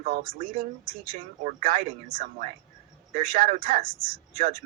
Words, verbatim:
involves leading, teaching, or guiding in some way. Their shadow tests, judgment.